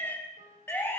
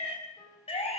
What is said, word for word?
(no speech)